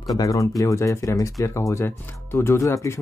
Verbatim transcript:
आपका background play हो जाए या फिर एम एक्स प्लेयर का हो जाए, तो जो जो एप्लीकेशन